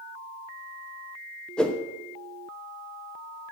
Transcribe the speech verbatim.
(no speech)